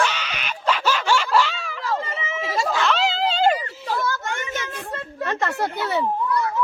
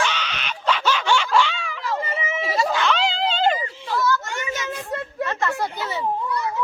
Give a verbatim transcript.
Ang tasot yun.